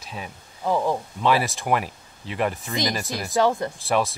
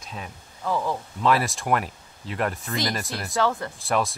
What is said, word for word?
ten. Oh, oh. Minus twenty. You got three C, minutes C, in Celsius. Celsius.